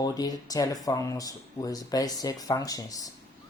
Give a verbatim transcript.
Folded telephones with basic functions.